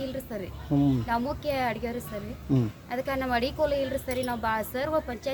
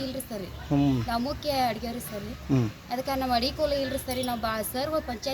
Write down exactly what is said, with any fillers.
ಇಲ್ರಿ ಸರಿ ನಮ್ಮಕ್ಕೆ ಅಡ್ಗ್ಯಾರ ಸರಿ ಅದಕ್ಕೆ ನಮ್ಮ ಅಡಿಕೋಲ ಇಲ್ರಿ ಸರಿ ನಾವು ಬಾ ಸರ್ ಪಂಚಾಯತ್